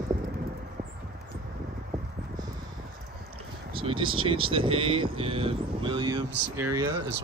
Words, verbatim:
So we just changed the hay in Williams area as